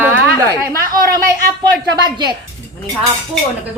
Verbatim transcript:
Gulay. Kay mao ra may afford sa budget. Maning hapon